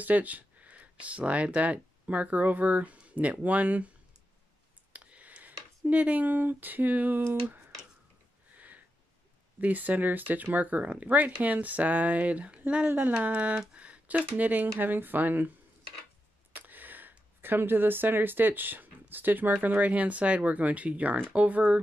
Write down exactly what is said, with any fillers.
stitch, slide that marker over, knit one, knitting to the center stitch marker on the right hand side, la la la, just knitting, having fun. Come to the center stitch, stitch marker on the right hand side, we're going to yarn over,